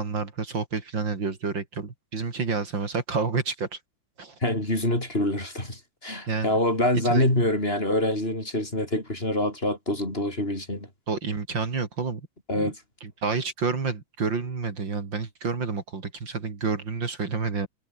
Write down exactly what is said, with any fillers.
insanlarla sohbet falan ediyoruz diyor rektörle. Bizimki gelse mesela kavga çıkar. Yani yüzüne tükürürler adam. Ya Yani o ben bir de zannetmiyorum yani öğrencilerin içerisinde tek başına rahat rahat doza- dolaşabileceğini. o imkanı yok oğlum. Evet. Daha hiç görme, görülmedi yani ben hiç görmedim okulda. Kimse de gördüğünü de söylemedi yani.